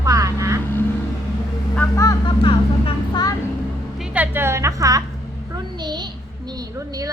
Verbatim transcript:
ขวานะแล้วก็กระเป๋าสตางค์สั้นที่จะเจอนะคะรุ่นนี้นี่รุ่นนี้เลย